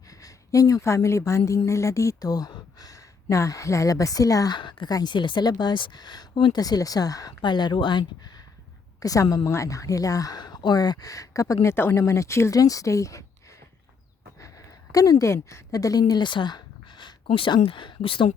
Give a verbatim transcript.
Yan yung family bonding nila dito, na lalabas sila, kakain sila sa labas, pumunta sila sa palaruan kasama mga anak nila. Or kapag nataon naman na Children's Day, ganun din, dadalhin nila sa kung saan gustong